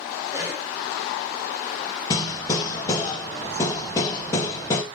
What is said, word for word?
(no speech)